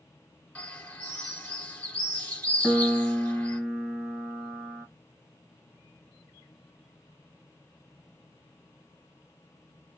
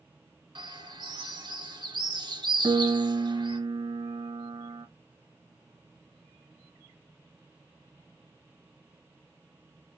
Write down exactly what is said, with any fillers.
(no speech)